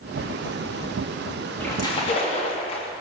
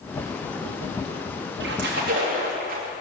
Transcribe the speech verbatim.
(no speech)